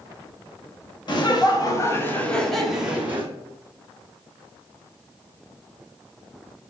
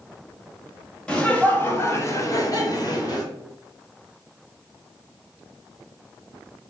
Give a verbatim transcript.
(no speech)